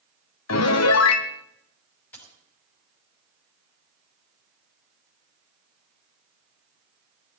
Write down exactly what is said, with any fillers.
(no speech)